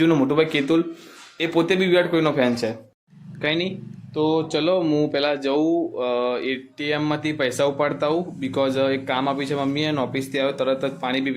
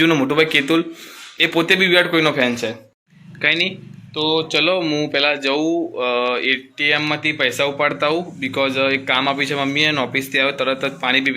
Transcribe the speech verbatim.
નો મોટો ભાઈ કેતુલ એ પોતે બી વિરાટ કોહલીનો ફેન છે. કંઈ નહીં, તો ચલો હું પહેલાં જઉં એટીએમમાંથી પૈસા ઉપાડતા આવું, બિકોઝ એક કામ આપી છે મમ્મીએ, ઓફિસથી આવ્યો તરત જ પાણી બી